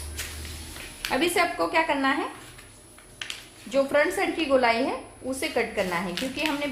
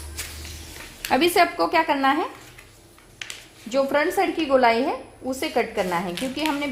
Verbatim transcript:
अब इसे आपको क्या करना है, जो फ्रंट साइड की गोलाई है उसे कट करना है, क्योंकि हमने